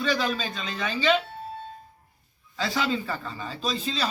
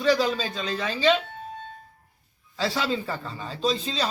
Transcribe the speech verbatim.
दूसरे दल में चले जाएंगे, ऐसा भी इनका कहना है। तो इसीलिए